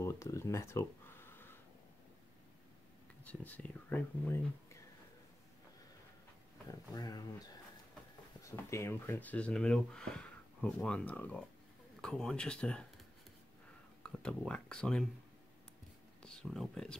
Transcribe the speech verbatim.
that was metal. Contingency Raven Wing. Go round. Got some D M Princes in the middle. Got one that I got cool on, just a got a double wax on him. Some little bits